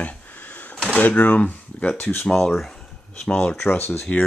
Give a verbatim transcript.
bedroom. We got two smaller smaller trusses here.